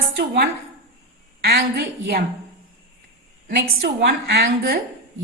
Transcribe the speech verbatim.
First one angle M. Next one angle